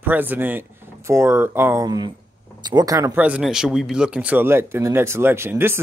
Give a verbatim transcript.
president for um what kind of president should we be looking to elect in the next election. This is